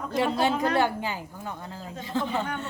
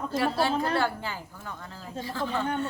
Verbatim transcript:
เรื่องเงินคือเรื่องใหญ่ของน้องอเนย